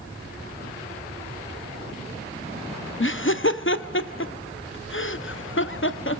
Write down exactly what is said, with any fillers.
(no speech)